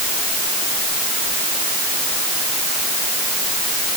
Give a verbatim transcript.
(no speech)